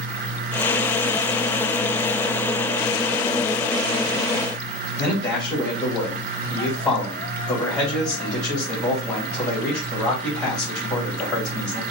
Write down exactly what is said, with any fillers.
Then it dashed away to the wood, the youth following. Over hedges and ditches they both went till they reached the rocky pass which bordered the herdsman's land.